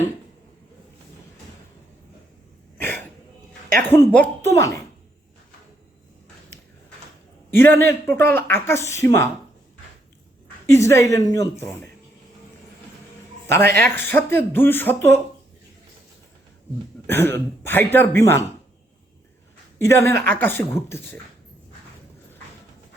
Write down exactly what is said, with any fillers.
এখন বর্তমানে ইরানের টোটাল আকাশ সীমা ইসরায়েলের নিয়ন্ত্রণে। তারা একসাথে দুই শত ফাইটার বিমান ইরানের আকাশে ঘুরতেছে।